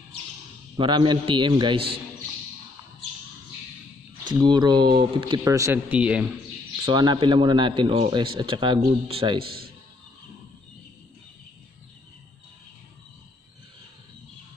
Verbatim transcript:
Marami ang T M guys. Siguro fifty percent T M. So hanapin lang muna natin O S at saka good size.